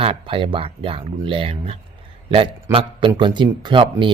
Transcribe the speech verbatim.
อาฆาตพยาบาทอย่างรุนแรงนะและมักเป็นคนที่ชอบมี